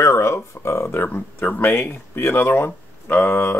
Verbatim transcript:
aware of. Uh, there, there may be another one. Uh,